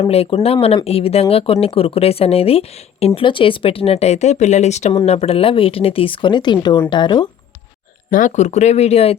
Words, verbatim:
లేకుండా మనం ఈ విధంగా కొన్ని కుర్కురేస్ అనేది ఇంట్లో చేసి పెట్టినట్టయితే పిల్లలు ఇష్టం ఉన్నప్పుడల్లా వీటిని తీసుకొని తింటూ ఉంటారు. నా కుర్కురే వీడియో అయితే